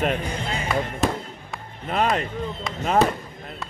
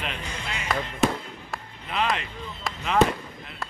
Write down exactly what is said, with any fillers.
Nice, nice.